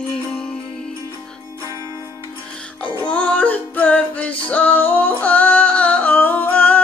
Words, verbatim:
I want a perfect soul.